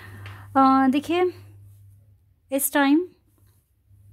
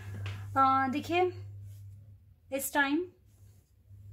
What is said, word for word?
देखिए इस टाइम